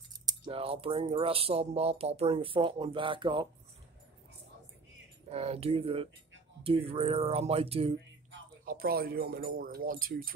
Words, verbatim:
Now I'll bring the rest of them up. I'll bring the front one back up and do the do the rear. I might do. I'll probably do them in order: one, two, three.